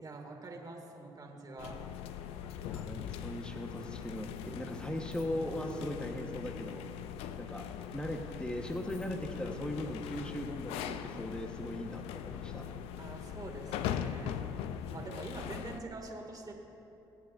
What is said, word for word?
いや、わかります、その感じは。いや、なんかそういう仕事してるのって、なんか最初はすごい大変そうだけど、なんか慣れて、仕事に慣れてきたらそういう部分吸収どんどんしていきそうですごいいいなと思いました。ああ、そうですね。まあでも今全然違う仕事して